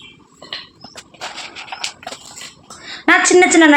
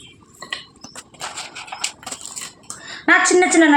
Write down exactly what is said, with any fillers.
நான் சின்ன சின்ன